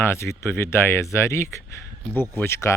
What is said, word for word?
У нас відповідає за рік, буквочка